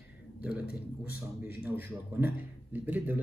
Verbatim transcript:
دولة أوسام بيجناو شو أكونه لبلد دولة